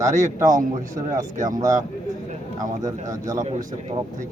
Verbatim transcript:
তারই একটা অঙ্গ হিসেবে আজকে আমরা আমাদের জেলা পুলিশের তরফ থেকে